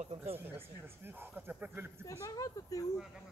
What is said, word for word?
Respire, respire. Quand tu es prêt, tu vas le petit pouce. C'est marrant, t'es où?